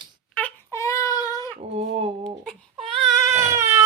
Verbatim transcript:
Oo.